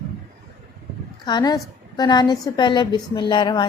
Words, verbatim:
खाना बनाने से पहले बिस्मिल्लाहिर्रहमानिर्रहीम